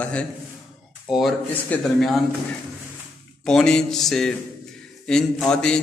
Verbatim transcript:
है और इसके दरमियान पौनी से इंच आधी